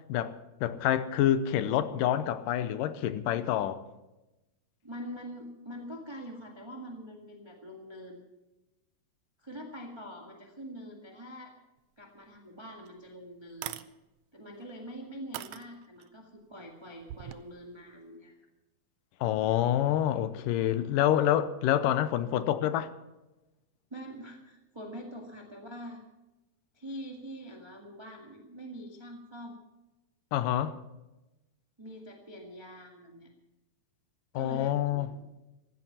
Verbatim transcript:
แบบแบบใครคือเข็นรถย้อนกลับไปหรือว่าเข็นไปต่อมันมันมันก็ไกลอยู่ค่ะแต่ว่ามันมันเป็นแบบลงเนินคือถ้าไปต่อมันจะขึ้นเนินแต่ถ้ากลับมาทางหมู่บ้านอะมันจะลงเนินแต่มันก็เลยไม่ไม่เหนื่อยมากแต่มันก็คือปล่อยปล่อยปล่อยลงเนินมาอย่างเงี้ยค่ะอ๋อโอเคแล้วแล้วแล้วตอนนั้นฝนฝนตกด้วยปะไม่ฝนไม่ตกค่ะแต่ว่าที่ที่อย่างว่าหมู่บ้านไม่ไม่มีช่างซ่อมอ่าฮะมีแต่เปลี่ยนยางแบบเนี้ยอ๋อก็เลย